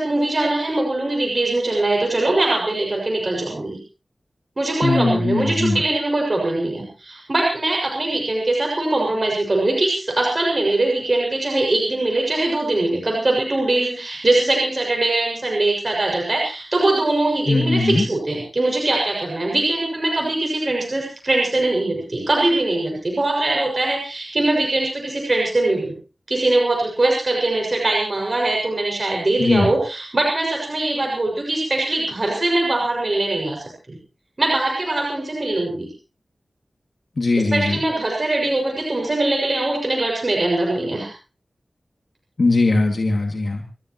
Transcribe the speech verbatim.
Movie जाना है, मैं बोलूँगी वीकडेज़ में चलना है तो चलो, मैं हाफ डे लेकर के निकल जाऊँगी। मुझे कोई प्रॉब्लम नहीं है, मुझे छुट्टी लेने में कोई प्रॉब्लम नहीं है। बट मैं अपने वीकेंड के साथ कोई कॉम्प्रोमाइज़ नहीं करूँगी कि स असल में मेरे वीकेंड के चाहे एक दिन मिले, चाहे दो दिन मिले, कभी-कभी टू डेज़ जैसे सेकंड सैटरडे एंड संडे एक साथ आ जाता है, तो वो दोनों ही दिन मेरे फिक्स होते हैं कि मुझे क्या-क्या करना है। वीकेंड पे मैं कभी किसी फ्रेंड से फ्रेंड से नहीं मिलती, कभी भी नहीं मिलती। बहुत रेयर होता है कि मैं वीकेंड्स पे किसी फ्रेंड से मिलूँ। किसी ने बहुत रिक्वेस्ट करके मेरे से टाइम माँगा है तो मैंने शायद दे दिया हो, बट मैं सच में ये बात बोलती हूँ कि स्पेशली घर से मैं बाहर मिलने नहीं आ सकती। मैं बाहर के बाहर तुमसे मिल लूँगी। जी, जी, जी। स्पेशली मैं घर से रेडी होकर के तुमसे मिलने के लिए आऊँ, इतने गट्स मेरे अंदर नहीं है। जी हाँ, जी हाँ, जी हाँ।